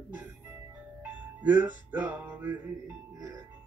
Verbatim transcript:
Yes, darling.